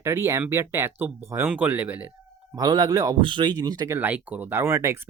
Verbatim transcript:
Battery অ্যাম্পিয়ারটা এত ভয়ঙ্কর লেভেলের। ভালো লাগলে অবশ্যই জিনিসটাকে লাইক করো, দারুণ একটা এক্সপেরিয়েন্স।